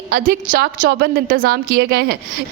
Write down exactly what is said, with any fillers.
अधिक चाक चौबंद इंतजाम किए गए हैं।